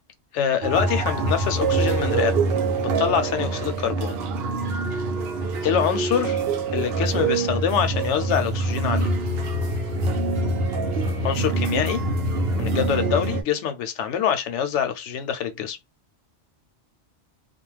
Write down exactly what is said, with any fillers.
آه، دلوقتي احنا بنتنفس اكسجين من رئتنا، بنطلع ثاني اكسيد الكربون. ايه العنصر اللي الجسم بيستخدمه عشان يوزع الاكسجين عليه؟ عنصر كيميائي من الجدول الدوري جسمك بيستعمله عشان يوزع الاكسجين داخل الجسم.